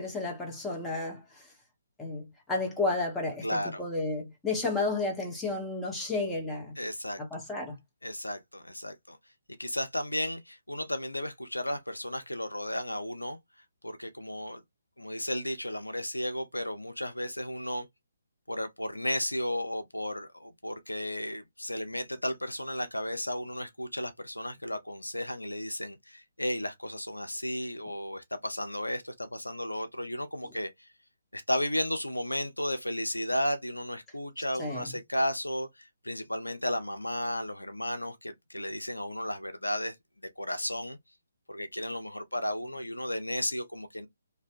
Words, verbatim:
eres la persona eh, adecuada para este Claro, tipo de, de llamados de atención no lleguen a, a exacto. pasar. Exacto, exacto. Y quizás también uno también debe escuchar a las personas que lo rodean a uno, porque como, como dice el dicho, el amor es ciego, pero muchas veces uno por, por necio o por o porque se le mete tal persona en la cabeza, uno no escucha a las personas que lo aconsejan y le dicen, hey, las cosas son así, o está pasando esto, está pasando lo otro, y uno como que está viviendo su momento de felicidad y uno no escucha, uno no Sí, hace caso, principalmente a la mamá, a los hermanos que, que le dicen a uno las verdades de corazón porque quieren lo mejor para uno y uno de necio como que